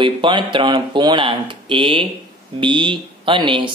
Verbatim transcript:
કોઈપણ ત્રણ પૂર્ણાંક a, b અને